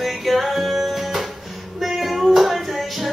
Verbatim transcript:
ไม่รู้ว่าใจฉัน